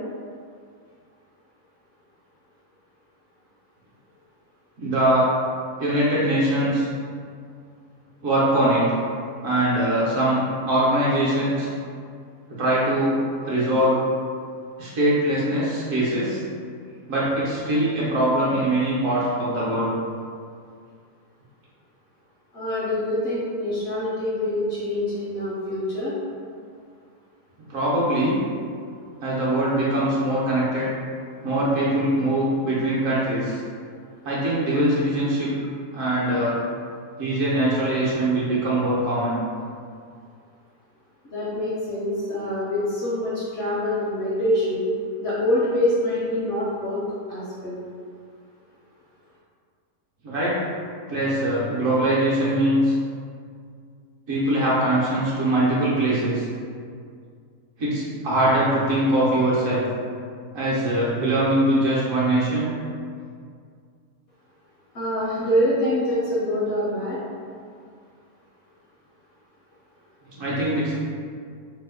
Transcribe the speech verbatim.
The United Nations work on it, and uh, some organizations try to resolve statelessness cases, but it's still a problem in many parts of the world. Uh, do you think nationality will change in the future? Probably, as the world becomes more connected, more people move between countries. I think dual citizenship and uh, region naturalization will become more common. That makes sense. Uh, with so much travel and migration, the old ways might be not work as well. Right? Plus, uh, globalization means people have connections to multiple places. It's harder to think of yourself as uh, belonging to just one nation. Uh, do you think that's a good or bad? I think it's